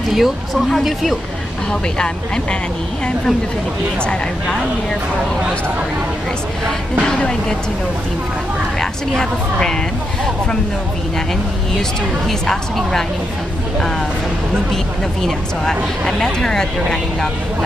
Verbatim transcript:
To you, so how do you feel? Uh, wait, um, I'm Annie. I'm from the Philippines and I've run here for almost four years. Then how do I get to know Team Frontburner? I actually have a friend from Novena, and he used to. He's actually running from uh, from Novena. So I, I met her at the running club